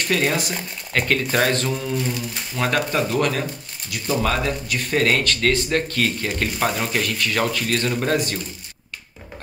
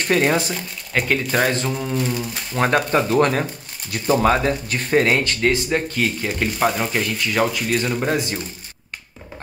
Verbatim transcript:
diferença é que ele traz um, um adaptador, né, de tomada diferente desse daqui, que é aquele padrão que a gente já utiliza no Brasil.